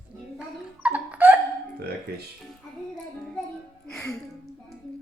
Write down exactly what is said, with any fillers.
To jakieś